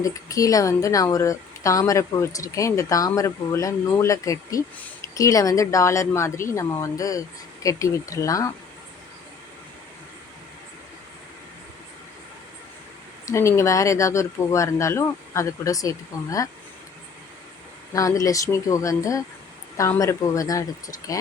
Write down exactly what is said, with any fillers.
அதுக்கு கீழே வந்து நான் ஒரு தாமரைப்பூ வச்சுருக்கேன். இந்த தாமரைப்பூவில் நூலை கட்டி கீழே வந்து டாலர் மாதிரி நம்ம வந்து கட்டி விட்டுடலாம். நீங்கள் வேறு ஏதாவது ஒரு பூவாக இருந்தாலும் அது கூட சேர்த்துக்கோங்க. நான் வந்து லட்சுமிக்கு உகந்த தாமரை பூவை தான் எடுத்துருக்கேன்.